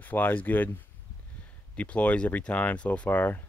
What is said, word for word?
Flies good, deploys every time so far.